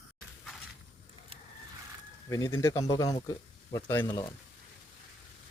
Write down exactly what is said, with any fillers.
പിന്നെ ഇതിൻ്റെ കമ്പൊക്കെ നമുക്ക് വെട്ടാം എന്നുള്ളതാണ്.